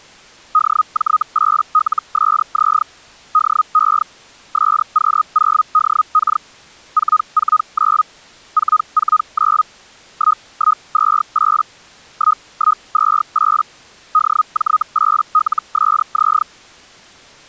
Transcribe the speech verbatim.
(no speech)